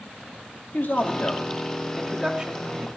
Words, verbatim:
Here's all the dough. Introduction,